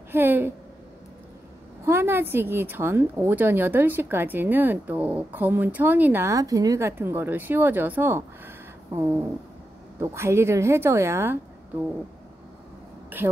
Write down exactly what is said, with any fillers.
해 환해지기 전 오전 여덟 시까지는 또 검은 천이나 비닐 같은 거를 씌워줘서 어, 또 관리를 해줘야 또